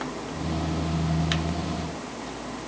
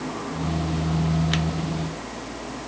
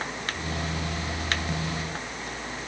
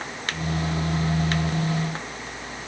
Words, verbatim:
(no speech)